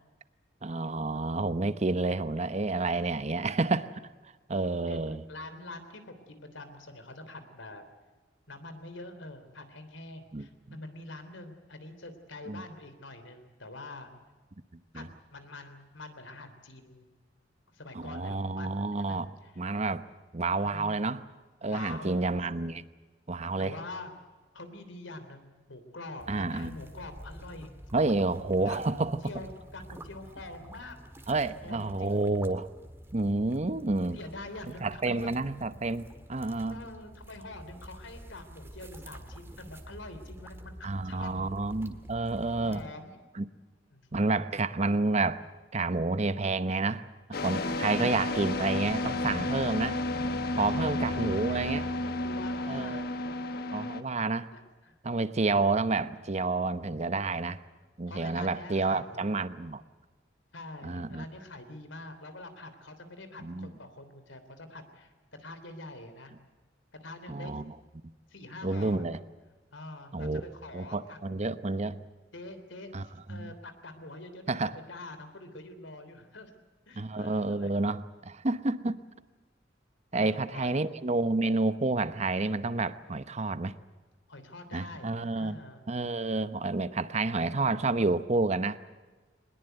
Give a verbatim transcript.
อ๋อผมไม่กินเลยผมละเอ๊ะอะไรเนี่ยอย่างเงี้ยเอเนี่ยอร้านร้านที่ผมกินประจำส่วนใหญ่เขาจะผัดแบบน้ำมันไม่เยอะเออผัดแห้งๆแต่มันมีร้านหนึ่งอันนี้จะไกลบ้านไปอีกหน่อยนึงแต่ว่าผัดมันมันมันเหมือนอาหารจีนสมัยอ๋ก่อนเลยอมันใช่ไหมมันแบบวาวาวเลยเนาะเอออาว้าวหารจีนจะมันไงว้าวเลยแต่ว่าเขามีดีอย่างหนึงหมูกรอบอ่าอ่าผัดไทยหมูกรอบอร่อยเฮ้ยโอ้โห กากหมูเจียวกากหมูเจียวหอมมากเฮ้ยหอโอ้โหมจริงอืมเสียดายอย่างหนึงจัดทำไมเขา เต็มไปนะจัดเต็มอ่าอ่าเออทำไมห่อหนึ่งเขาให้กากหมูเจียวอยู่สามชิ้นแต่มันอร่อยจริงมันมันอ๋อันใช่ป่ะอเออเออ หอมมันแบบกะมันแบบกะหมูเทแพงไงนะคนใครก็อยากกินอะไรเงี้ยต้องสั่งเพิ่มนะขอเพิ่มกากหมูอะไรเงี้ยว่าเออเขาว่านะต้องไปเจียวต้องแบบเจียวมันถึงจะได้นะเจียวนะแบบใช่ร้านเนี้ยเจียวแบบจ้ำมันออกใช่อ่าอ่าร้านเนี้ยขายดีมากแล้วเวลาผัดเขาจะไม่ได้ผัดอืมคนต่อคนคุณแจมเขาจะผัดกระทะใหญ่ๆนะกระทะหนึ่อ๋องได้สี่ห้าห่อเลยรุ่มๆเลยอ่าโอ้โหเราจะไปขอคนตักคนเยอะคนเยอะเจ๊เจ๊อ่า เออตักกากหมูให้เยอะๆหน่อยเราไม่กล้านะคนอื่นก็ยืนรออยู่ เออเออเออเนาะ ไอ้ผัดไทยนี่เมนูเมนูคู่ผัดไทยนี่มันต้องแบบหอยทอดไหมหอยทอดนะได้เอออ่าเออหอยแบบผัดไทยหอยทอดชอบอยู่คู่กันนะ